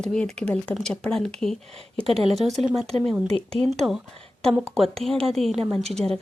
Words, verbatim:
ఆయుర్వేద్కి welcome చెప్పడానికి ఇక నెల రోజులు మాత్రమే ఉంది. దీంతో తమకు కొత్త ఏడాది అయినా మంచి జరగ